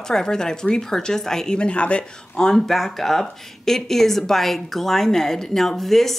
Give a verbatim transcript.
forever that I've repurchased. I even have it on backup. It is by Glymed. Now this